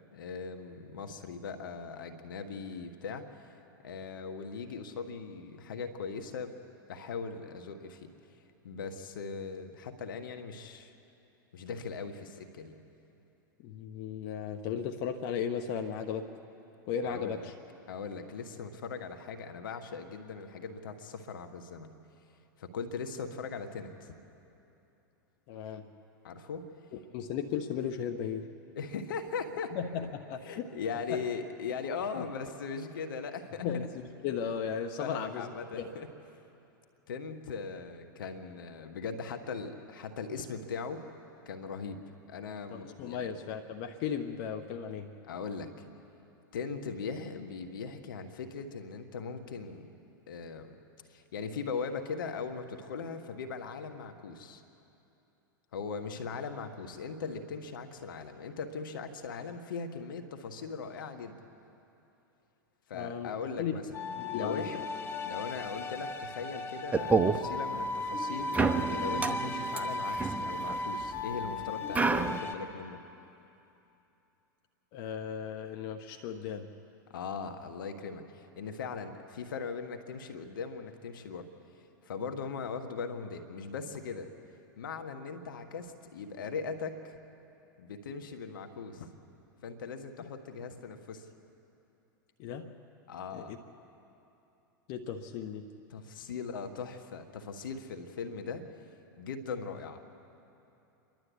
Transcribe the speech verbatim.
آم، مصري بقى اجنبي بتاع آه، واللي يجي قصادي حاجة كويسة بحاول ازق فيه. بس آه، حتى الان يعني مش مش داخل قوي في السكة دي. مم، طب انت اتفرجت على ايه مثلا عجبك وايه ما هقول عجبكش؟ لك هقول لك لسه متفرج على حاجة، انا بعشق جدا الحاجات بتاعت السفر عبر الزمن، فكنت لسه متفرج على تينت. تمام. عارفه؟ كنت مستنيك تقول سمير وشهير بهير. يعني يعني اه بس مش كده لا. بس مش كده، اه يعني السفر فاهمك عبر عامة. الزمن. تنت آه، كان آه، بجد حتى ال... حتى الاسم بتاعه كان رهيب. انا هو م- اسمه يعني مميز فعلا. طب احكي لي ب- بتكلم عن ايه؟ اقول لك، تنت بيح... بي... بيحكي عن فكرة ان انت ممكن آه، يعني في بوابة كده اول ما بتدخلها فبيبقى العالم معكوس. هو مش العالم معكوس، انت اللي بتمشي عكس العالم، انت بتمشي عكس العالم فيها كمية تفاصيل رائعة جدا. آه، فاقول لك يعني مثلا، لو معلومة. احنا لو انا قلت لك تخيل كده اوه. تفصيلة من التفاصيل، لو انت ماشي في عالم عكسي او معكوس ايه اللي المفترض تعمله تاخد بالك منه؟ آه، اني ما امشيش لقدام. اه الله يكرمك، ان فعلا في فرق ما بين انك تمشي لقدام وانك تمشي لورا. فبرضه هما واخدوا بالهم ديت. مش بس كده، معنى ان انت عكست يبقى رئتك بتمشي بالمعكوس، فانت لازم تحط جهاز تنفسي. ايه ده؟ ايه اه إيه إيه التفاصيل دي؟ تفصيلة تحفة، تفاصيل في الفيلم ده جدا رائعة.